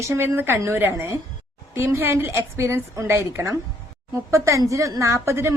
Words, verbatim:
Location വരുന്നത് കണ്ണൂരാണ്. Team handle experience ഉണ്ടായിരിക്കണം. മുപ്പത്തഞ്ചിനും നാൽപ്പതിനും